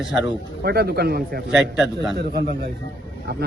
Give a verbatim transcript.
শাহরুখ কয়টা দোকান ভাঙছে? চারটা দোকান। আপনার